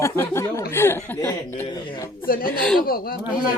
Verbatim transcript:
ออกไปเที่ยวนี่นี่ส่วนไอ้น้องก็บอกว่า